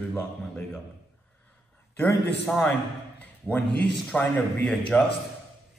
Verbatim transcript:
lock my leg up. During this time, when he's trying to readjust,